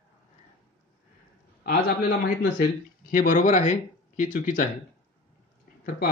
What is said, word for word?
आज आपल्याला माहित नसेल हे बरोबर आहे की चुकीचं आहे. तर पहा